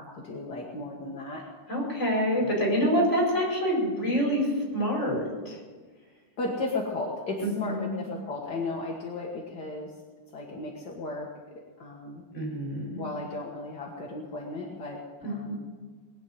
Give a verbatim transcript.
have to do, like, more than that. Okay, but then you know what? That's actually really smart. But difficult. It's smart but Mhm. difficult. I know I do it because it's like it makes it work, eh, um, Mhm. while I don't really have good employment, but, um, Mhm.